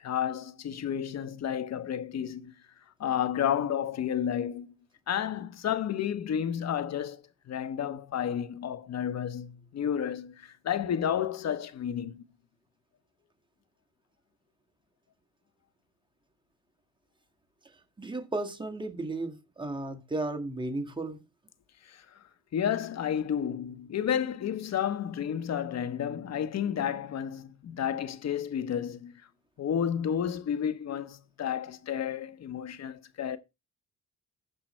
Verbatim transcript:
has situations like a practice uh, ground of real life. And some believe dreams are just random firing of nervous neurons, like without such meaning. Do you personally believe uh, they are meaningful? Yes, I do. Even if some dreams are random, I think that ones that stays with us. Oh, those vivid ones that stir emotions,